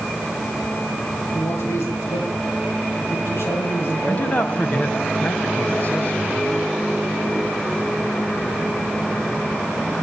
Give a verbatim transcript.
I do not forget Patrick.